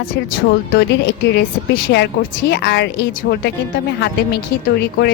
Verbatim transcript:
মাছের ঝোল তৈরির একটি রেসিপি শেয়ার করছি। আর এই ঝোলটা কিন্তু আমি হাতে মেখেই তৈরি করে